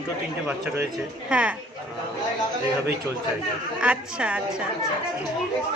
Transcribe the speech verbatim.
দুটো তিনটে বাচ্চা রয়েছে। হ্যাঁ, এইভাবেই চলছে আর কি। আচ্ছা আচ্ছা আচ্ছা।